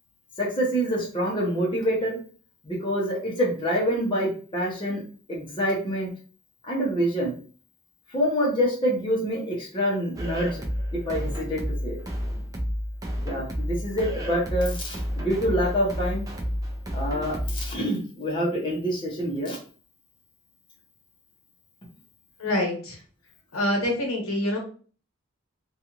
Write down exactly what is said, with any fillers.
Success is a stronger motivator because it's a driven by passion, excitement, and vision. FOMO just gives me extra nudge if I hesitate to say. Yeah, this is it. But uh, due to lack of time, uh, we have to end this session here. Right. Uh, definitely, you know,